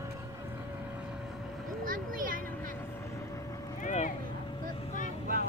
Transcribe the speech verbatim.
Luckily, I don't have a